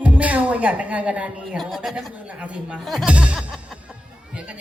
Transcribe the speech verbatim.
ไม่เอาอยากแต่งงานกับนานีอ่ะโอ้ได้ทั้งคืนนะเอาสิมาเถียงกัน